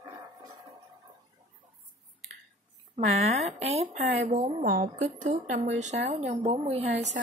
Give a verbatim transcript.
Mã F hai bốn một kích thước năm mươi sáu nhân bốn mươi hai